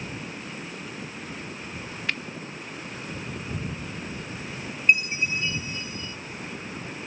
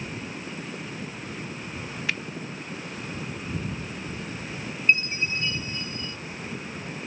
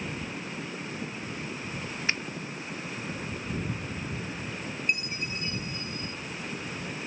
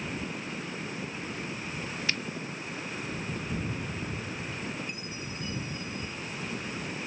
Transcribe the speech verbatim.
(no speech)